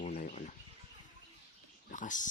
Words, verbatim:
muna yung ano, lakas.